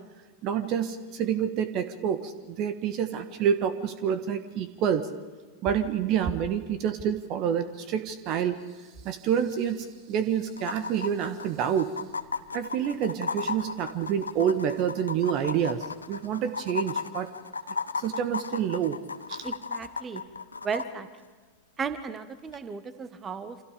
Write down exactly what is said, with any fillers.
not just sitting with their textbooks. Their teachers actually talk to students like equals. But in India, many teachers still follow that strict style. My students even get even scared to even ask a doubt. I feel like a generation is stuck between old methods and new ideas. We want to change, but the system is still low. Exactly. Well said. And another thing I notice is how